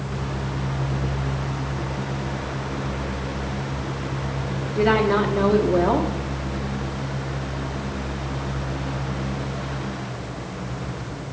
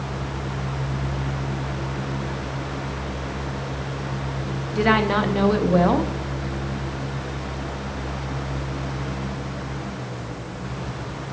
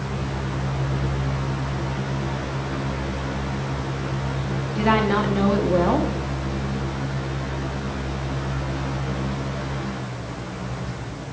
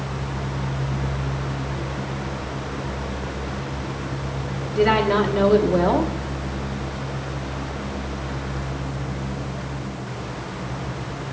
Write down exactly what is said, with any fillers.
Did I not know it well?